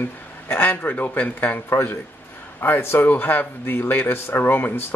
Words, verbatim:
Android Open Kang project. Alright, so you'll have the latest Aroma installed.